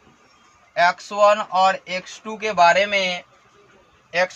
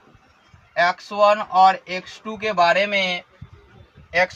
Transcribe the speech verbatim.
x one और x to के बारे में एक्स